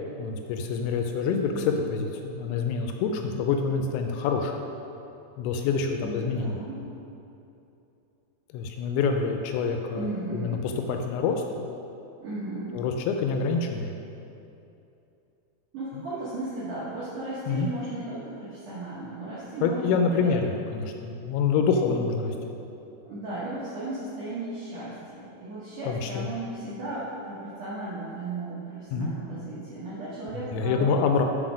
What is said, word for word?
он теперь соизмеряет свою жизнь только с этой позиции. Она изменилась к лучшему, в какой-то момент станет хорошей до следующего этапа изменения. То есть, если мы берем человека именно поступательный рост, то рост человека не ограничен. Ну, в каком-то смысле, да. Просто расти mm-hmm. можно не только профессионально, но расти... Я на примере, конечно. Он духовно можно расти. Да, и в своем состоянии счастья. И вот счастье, оно не всегда пропорционально твоему профессиональному mm-hmm. развитию. Иногда человек... Я, я думаю, Амра